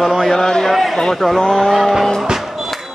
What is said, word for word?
Balón ahí al área, vamos balón.